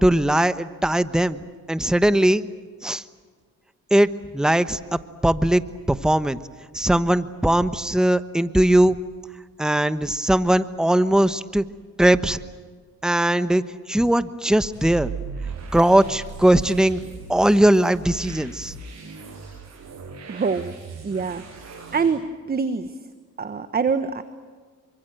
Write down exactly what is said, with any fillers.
to lie, tie them, and suddenly it likes a public performance. Someone bumps uh, into you, and someone almost trips, and you are just there, crouch, questioning all your life decisions. Oh, yeah. And please, uh, I don't.